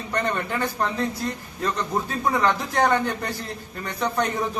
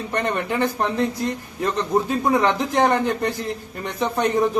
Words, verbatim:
దీనిపైన వెంటనే స్పందించి ఈ యొక్క గుర్తింపును రద్దు చేయాలని చెప్పేసి మేము ఎస్ఎఫ్ఐ ఈరోజు